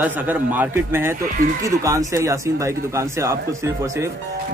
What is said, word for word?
अगर मार्केट में है तो इनकी दुकान से, यासीन भाई की दुकान से आपको सिर्फ और सिर्फ